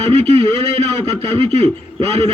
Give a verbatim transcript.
కవికి ఏదైనా ఒక కవికి వారి